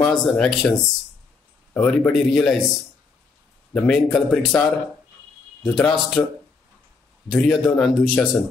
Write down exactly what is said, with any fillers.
and actions. Everybody realize the main culprits are Dhritarashtra, Duryodhana and Dushasana.